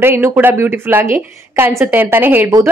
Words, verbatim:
ಇನ್ನೂ ಕೂಡ ಬ್ಯೂಟಿಫುಲ್ ಆಗಿ ಕಾಣಿಸುತ್ತೆ ಅಂತಾನೆ ಹೇಳ್ಬೋದು.